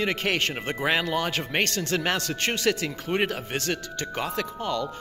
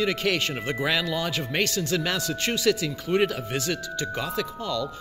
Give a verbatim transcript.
Communication of the Grand Lodge of Masons in Massachusetts included a visit to Gothic Hall